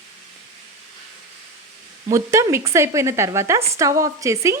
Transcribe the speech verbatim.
మొత్తం మిక్స్ అయిపోయిన తర్వాత స్టవ్ ఆఫ్ చేసి